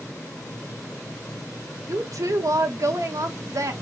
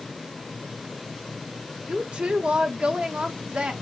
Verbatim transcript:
You two are going off that